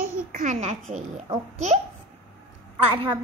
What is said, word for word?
ही खाना चाहिए। ओके, और हम